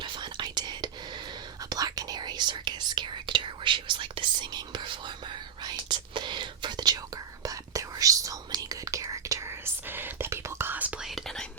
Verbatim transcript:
of fun. I did a Black Canary circus character where she was like the singing performer, right, for the Joker. But there were so many good characters that people cosplayed, and I